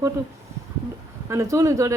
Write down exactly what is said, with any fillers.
ખોટું અને ચૂનું જોડે